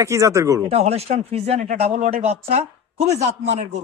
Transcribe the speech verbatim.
কি জাতের গরু? এটা হলস্টাইন ফ্রিজিয়ান, এটা ডাবল ওয়াটের বাচ্চা, খুবই জাতমানের গরু।